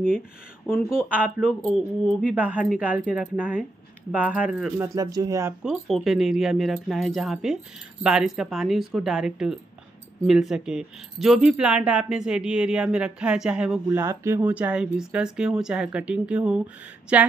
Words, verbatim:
उनको आप लोग वो भी बाहर निकाल के रखना है। बाहर मतलब जो है आपको ओपन एरिया में रखना है जहाँ पे बारिश का पानी उसको डायरेक्ट मिल सके। जो भी प्लांट आपने शेडी एरिया में रखा है, चाहे वो गुलाब के हों, चाहे हिबिस्कस के हों, चाहे कटिंग के हों, चाहे